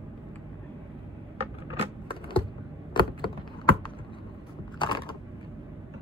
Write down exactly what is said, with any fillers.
(no speech)